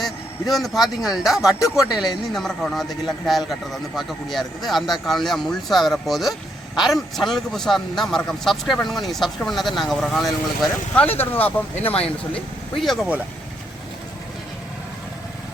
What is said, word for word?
இது வந்து பார்த்தீங்கன்னா வட்டுக்கோட்டையிலேருந்து இந்த மாதிரி கவனத்துக்கெல்லாம் கிடாயல் கட்டுறது வந்து பார்க்கக்கூடியா இருக்குது. அந்த காலையில் முழுசாக வரப்போது யாரும் சேனலுக்கு புதுசாக இருந்தால் மறக்காம சப்ஸ்கிரைப் பண்ணுங்க. நீங்கள் சப்ஸ்கிரைப் பண்ணாதான் நாங்கள் ஒரு காலையில் உங்களுக்கு வரும். காலையை திறந்து பார்ப்போம் என்னமா என்று சொல்லி வீடியோக்கு போகல.